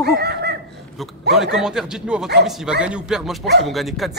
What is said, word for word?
Donc dans les commentaires, dites-nous à votre avis s'il va gagner ou perdre. Moi je pense qu'ils vont gagner quatre